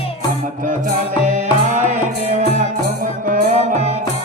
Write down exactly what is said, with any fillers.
हम तो चले आए देवा तुमको